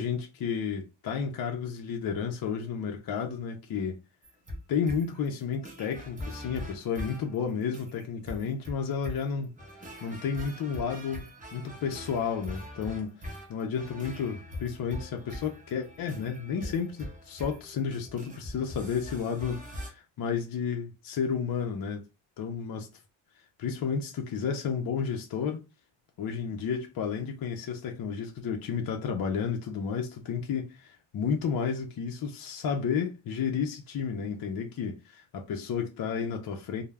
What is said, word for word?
gente que está em cargos de liderança hoje no mercado, né, que tem muito conhecimento técnico, sim, a pessoa é muito boa mesmo tecnicamente, mas ela já não, não tem muito um lado muito pessoal, né? Então não adianta muito, principalmente se a pessoa quer, é, né? Nem sempre só tu sendo gestor tu precisa saber esse lado mais de ser humano, né? Então, mas principalmente se tu quiser ser um bom gestor, hoje em dia, tipo, além de conhecer as tecnologias que o teu time está trabalhando e tudo mais, tu tem que, muito mais do que isso, saber gerir esse time, né? Entender que a pessoa que está aí na tua frente